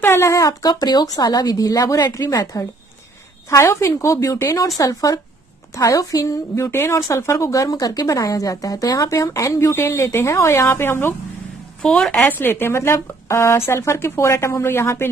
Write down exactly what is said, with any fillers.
पहला है आपका प्रयोगशाला विधि, लैबोरेटरी मेथड। थायोफिन को ब्यूटेन और सल्फर थायोफिन ब्यूटेन और सल्फर को गर्म करके बनाया जाता है। तो यहाँ पे हम एन ब्यूटेन लेते हैं और यहाँ पे हम लोग फोर एस लेते हैं, मतलब आ, सल्फर के फोर एटम हम लोग यहाँ पे